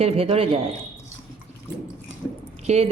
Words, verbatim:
এর ভেতরে যায়। খেয়ে